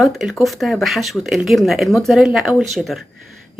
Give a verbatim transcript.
الكفته بحشوه الجبنه الموتزاريلا او الشيدر.